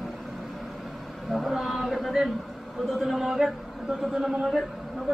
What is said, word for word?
Ako na agad na din. Tututo na mga agad. Tututo na mga agad.